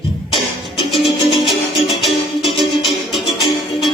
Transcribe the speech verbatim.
(no speech)